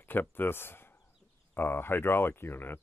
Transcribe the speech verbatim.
kept this uh, hydraulic unit